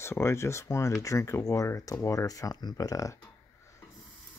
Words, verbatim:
So I just wanted a drink of water at the water fountain, but uh,